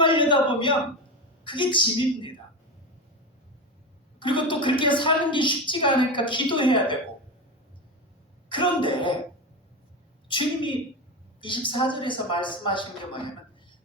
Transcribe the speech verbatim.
살려다 보면 그게 짐입니다. 그리고 또 그렇게 사는 게 쉽지가 않으니까 기도해야 되고. 그런데 주님이 이십사 절에서 말씀하신 게 뭐냐면